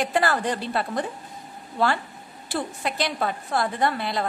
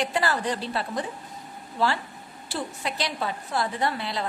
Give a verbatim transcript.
எத்தனாவது அப்படின்னு பார்க்கும்போது one two second part. So அதுதான் மேலே